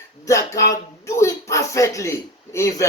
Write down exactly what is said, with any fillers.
that can do it perfectly in